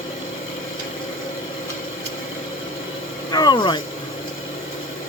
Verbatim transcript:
All right.